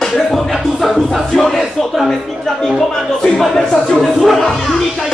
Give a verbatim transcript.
Responde a tus acusaciones. Otra vez mi plan, mi comando, sin malversaciones. Una única